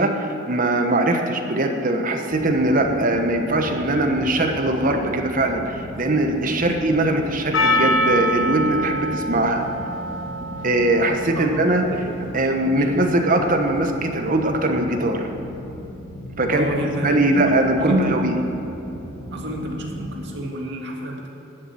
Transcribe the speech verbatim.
ما ما عرفتش بجد، حسيت إن لأ، آه، ما ينفعش إن أنا من الشرق للغرب كده فعلًا، لإن الشرقي نغمة الشرقي بجد الودن تحب تسمعها. آآ حسيت إن أنا آآ متمزج أكتر من مسكة العود أكتر من الجيتار، فكان هو بالنسبة أنت لي لأ، أنا كنت أظن غاويه. أظن أنت بتشوف أم كلثوم والحفلات